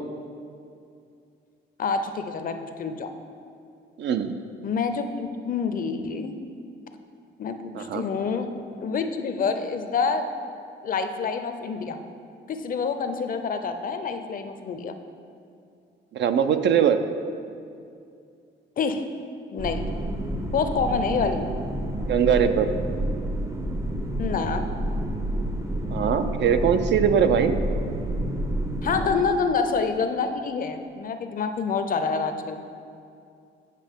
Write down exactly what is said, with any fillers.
अच्छा ठीक है, चलो मैं पूछती हूँ, रुक जाओ। मैं जो पूछूंगी, मैं पूछती हूँ, which river is the life line of India? किस रिवर को कंसिडर करा जाता है life line of India? Brahmaputra river? नहीं, बहुत कॉमन है ये वाली। गंगा रिवर? ना। हाँ, फिर कौन सी रिवर है भाई? हाँ, गंगा गंगा सॉरी गंगा ही है। मेरा दिमाग कहीं और जा रहा है आजकल।